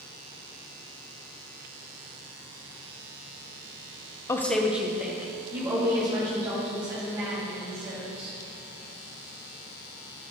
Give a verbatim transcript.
Oh, say what you think. You owe me as much indulgence as a man deserves.